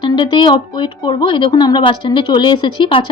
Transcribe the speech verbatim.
স্ট্যান্ডেতেই wait করবো। এই দেখুন আমরা বাস স্ট্যান্ডে চলে এসেছি। কাছে